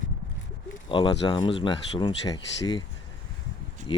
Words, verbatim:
alacağımız məhsulun çəkisi